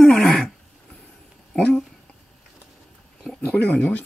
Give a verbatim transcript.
今ね、あれこれがどうし